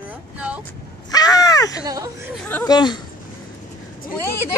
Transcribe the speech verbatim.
No. Ah! No. No. Go. Me either.